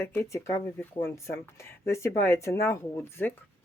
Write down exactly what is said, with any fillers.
таке цікаве віконце. Застібається на гудзик.